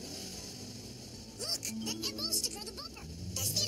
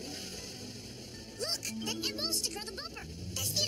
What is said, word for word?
Look, that emerald sticker on the bumper. That's the